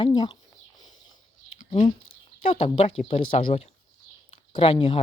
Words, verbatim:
М-м, та отак брати і пересаджувати. Крайні гарні.